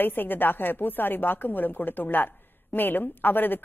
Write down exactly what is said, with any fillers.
செய்ததாக பூசாரி வாக்குமூலம் கொடுத்துள்ளார். மேலும் அவரது